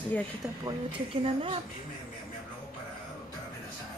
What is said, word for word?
Y aquí está Pollo taking a nap.